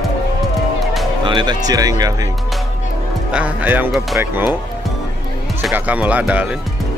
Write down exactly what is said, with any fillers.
Nah, ini teh cireng gaving. Tah ayam geprek mau. Si kakak malah dalin.